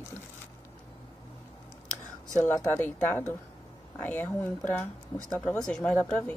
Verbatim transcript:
O celular tá deitado, aí é ruim pra mostrar pra vocês, mas dá pra ver.